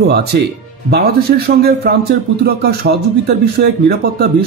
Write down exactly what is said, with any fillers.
আছে। বাংলাদেশের সঙ্গে ফ্রান্সের প্রতিরক্ষা সহযোগিতার বিষয়ে এক নিরাপত্তা